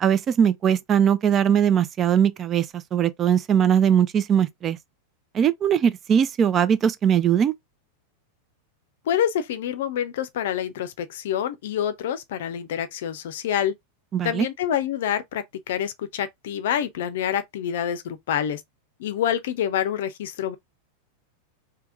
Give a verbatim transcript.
A veces me cuesta no quedarme demasiado en mi cabeza, sobre todo en semanas de muchísimo estrés. ¿Hay algún ejercicio o hábitos que me ayuden? Puedes definir momentos para la introspección y otros para la interacción social. ¿Vale? También te va a ayudar practicar escucha activa y planear actividades grupales, igual que llevar un registro.